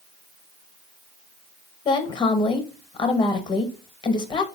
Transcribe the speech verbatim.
Then calmly, automatically, and dispassionately,